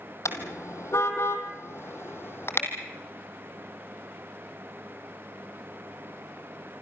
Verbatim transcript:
(no speech)